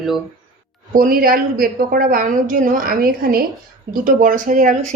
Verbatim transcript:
পনির আলুর ব্রেড পকোড়া বানানোর জন্য আমি এখানে দুটো বড় সাইজের আলু